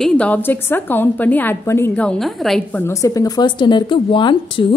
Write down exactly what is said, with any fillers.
இந்த ஆப்ஜெக்ட்ஸை கவுண்ட் பண்ணி ஆட் பண்ணி இங்கே அவங்க ரைட் பண்ணணும். ஸோ இப்போ இங்கே ஃபர்ஸ்ட் என்ன இருக்குது, ஒன் டூ